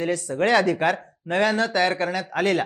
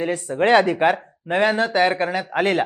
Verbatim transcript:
सगळे अधिकार नव्यानं तयार करण्यात आलेल्या